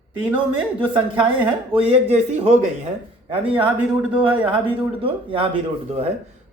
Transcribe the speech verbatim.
तीनों में जो संख्याएं हैं वो एक जैसी हो गई हैं, यानी यहाँ भी रूट दो है, यहाँ भी रूट दो, यहाँ भी रूट दो है।